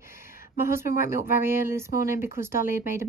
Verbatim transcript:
My husband woke me up very early this morning because Dolly had made a